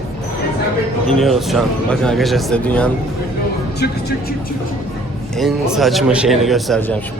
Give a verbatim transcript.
İniyoruz şu an. Bakın arkadaşlar size dünyanın çık, çık, çık, çık. en saçma şeyini göstereceğim şimdi.